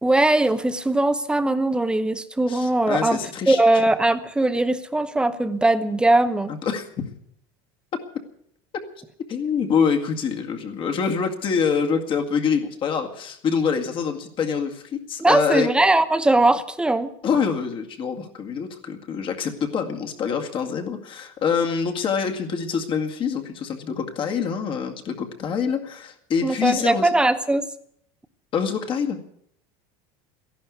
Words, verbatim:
Ouais, et on fait souvent ça maintenant dans les restaurants, euh, Ouais, ça un c'est très peu, chic. euh, un peu, les restaurants, tu vois, un peu bas de gamme. Un peu- Bon, bah, écoutez, je, je- je vois, je vois que t'es euh, je vois que t'es un peu aigri, bon, c'est pas grave. Mais donc voilà, il sert ça dans une petite panière de frites. Ah, euh, c'est vrai, avec... hein, moi j'ai remarqué, hein. Oh, oui, non, mais tu nous remarques comme une autre que, que j'accepte pas, mais bon, c'est pas grave, je suis un zèbre. Euh, donc il sert avec une petite sauce Memphis, donc une sauce un petit peu cocktail, hein, euh, un petit peu cocktail. Et puis il D'accord. Il y a sert quoi aussi. dans la sauce? Un sauce cocktail?